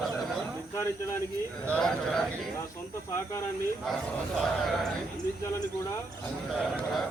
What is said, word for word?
నిర్ధారించడానికి నా సొంత సహకారాన్ని అందించాలని కూడా